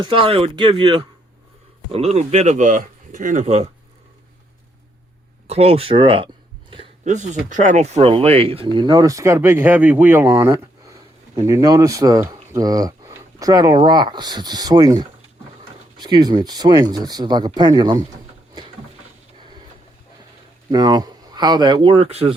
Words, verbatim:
I thought I would give you a little bit of a kind of a closer up. This is a treadle for a lathe, and you notice it's got a big heavy wheel on it, and you notice the the treadle rocks. It's a swing. Excuse me, it swings. It's like a pendulum. Now, how that works is